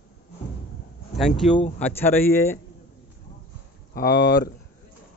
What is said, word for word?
thank you, अच्छा रहिए और